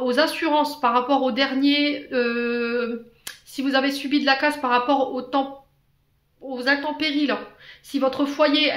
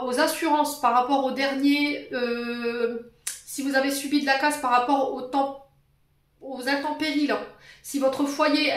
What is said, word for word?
aux assurances par rapport au dernier, euh, si vous avez subi de la casse par rapport au temps, aux intempéries là, si votre foyer